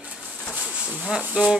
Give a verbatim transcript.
Some hot dog.